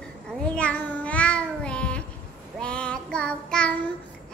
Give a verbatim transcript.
Ở răng ra về về cô công